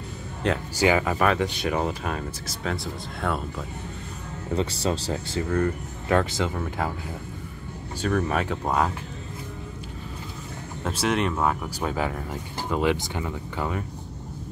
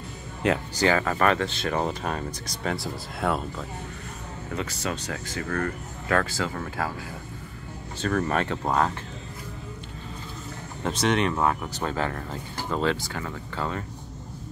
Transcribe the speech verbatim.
Yeah, see, I, I buy this shit all the time. It's expensive as hell, but it looks so sick. Subaru Dark Silver Metallica. Subaru Mica Black. The Obsidian Black looks way better. Like, the lid's kind of the color.